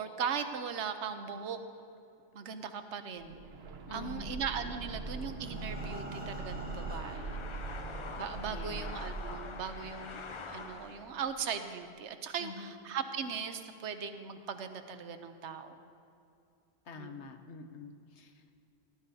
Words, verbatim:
or kahit na wala kang buhok, maganda ka pa rin. Ang inaano nila dun yung inner beauty talaga ng babae. Ba bago yung ano, bago yung ano, yung outside beauty at saka yung Mhm. happiness na puwedeng magpaganda talaga ng tao. Tama, mm.